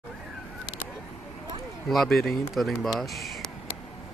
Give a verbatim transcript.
Labirinto ali embaixo.